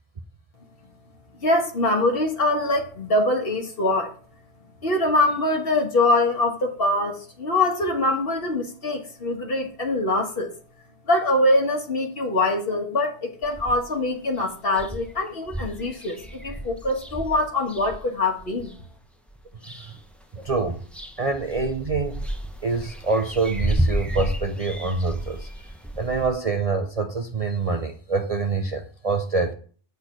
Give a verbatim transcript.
Yes, memories are like double-edged sword. You remember the joy of the past. You also remember the mistakes, regret, and losses. That awareness make you wiser, but it can also make you nostalgic and even anxious if you focus too much on what could have been. True, and aging is also gives you perspective on success. When I was younger, success meant money, recognition, or status.